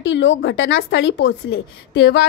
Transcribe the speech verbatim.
लोक घटनास्थळी पोहोचले तेव्हा